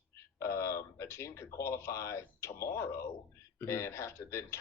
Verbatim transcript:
Um, a team could qualify tomorrow mm-hmm. and have to then